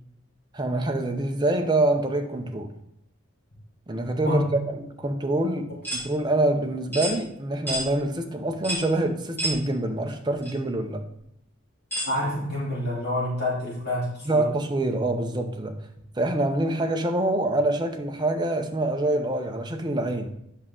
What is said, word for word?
هعمل حاجة زي دي ازاي؟ ده عن طريق الكنترول، انك هتقدر تعمل كنترول. كنترول انا بالنسبة لي ان احنا هنعمل سيستم اصلا شبه سيستم الجيمبل، معرفش تعرف الجيمبل ولا لا. عارف الجيمبل اللي هو بتاع التليفونات بتاع التصوير. التصوير، اه بالظبط ده. فاحنا عاملين حاجة شبهه على شكل حاجة اسمها اجايل اي، على شكل العين.